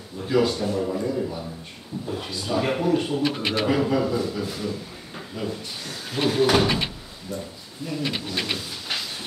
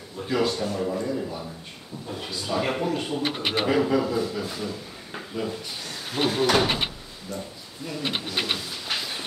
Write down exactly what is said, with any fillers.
Утесный мой Валерий Иванович. Я помню, что был когда... Был, был, был, был, был. Был, был, был. Да. Не, не, был.